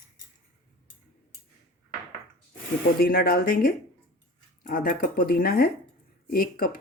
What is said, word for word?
ये पुदीना डाल देंगे, आधा कप पुदीना है, एक कप